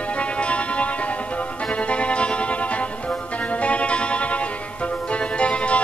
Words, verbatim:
(no speech)